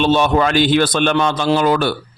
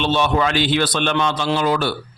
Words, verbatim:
സല്ലല്ലാഹു അലൈഹി വസല്ലമ തങ്ങളോട്